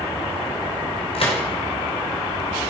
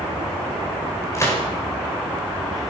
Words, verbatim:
(no speech)